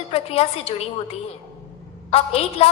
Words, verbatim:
प्रक्रिया से जुड़ी होती है। अब एक लाख